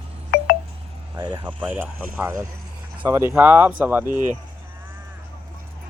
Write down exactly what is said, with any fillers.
ไปเลยครับไปแล้วทำผ่านกันสวัสดีครับสวัสดี